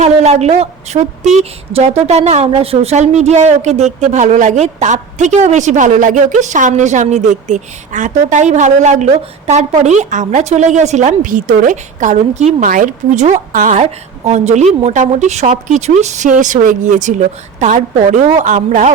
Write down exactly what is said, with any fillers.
ভালো লাগলো সত্যি, যতটা না আমরা সোশ্যাল মিডিয়ায় ওকে দেখতে ভালো লাগে তার থেকেও বেশি ভালো লাগে ওকে সামনে সামনে দেখতে, এতটাই ভালো লাগলো। তারপরেই আমরা চলে গেছিলাম ভিতরে, কারণ কি মায়ের পুজো আর অঞ্জলি মোটামুটি সব কিছুই শেষ হয়ে গিয়েছিল। তারপরেও আমরা